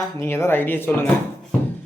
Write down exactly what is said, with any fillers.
நீங்கள் ஏதாவது ஐடியா சொல்லுங்கள்.